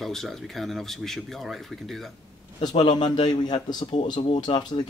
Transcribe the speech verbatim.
close to that as we can, and obviously we should be all right if we can do that. As well, on Monday we had the Supporters Awards after the game.